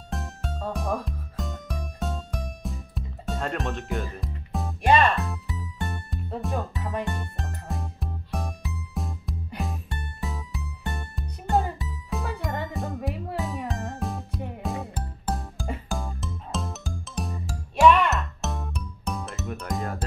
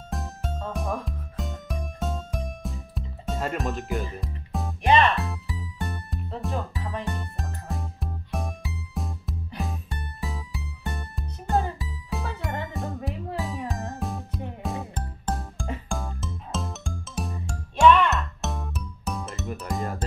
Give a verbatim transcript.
어허. 다리를 먼저 껴야 돼. 야! 넌 좀 가만히 좀 있어봐. 가만히 좀. 신발은 신발 잘하는데 넌 왜 이 모양이야 도대체. 야! 나 이거 날려야 돼?